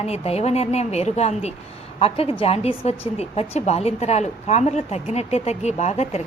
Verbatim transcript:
కానీ దైవ నిర్ణయం వేరుగా ఉంది. అక్కకి జాండీస్ వచ్చింది. పచ్చి బాలింతరాలు. కామెరలు తగ్గినట్టే తగ్గి బాగా తిరగ